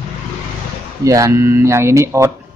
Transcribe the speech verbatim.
Dan yang ini out.